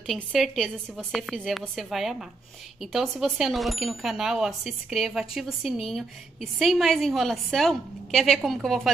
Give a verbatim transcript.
Tenho certeza, se você fizer, você vai amar. Então, se você é novo aqui no canal, ó, se inscreva, ativa o sininho. E sem mais enrolação, quer ver como que eu vou fazer?